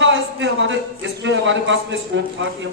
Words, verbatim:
इसमें हमारे इसमें हमारे पास में स्कोप था कि